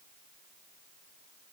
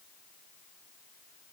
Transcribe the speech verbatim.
(no speech)